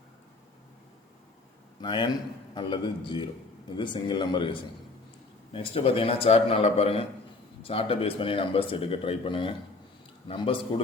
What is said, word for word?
Nine அல்லது zero. இது single number கேஸுங்க. Next பார்த்தீங்கன்னா சார்ட் நல்லா பாருங்கள். சார்ட்டை பேஸ் பண்ணி நம்பர்ஸ் எடுக்க ட்ரை பண்ணுங்கள். நம்பர்ஸ் கொடு